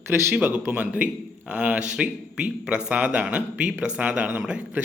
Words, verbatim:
കൃഷി വകുപ്പ് മന്ത്രി ശ്രീ പി പ്രസാദാണ് പി പ്രസാദാണ് നമ്മുടെ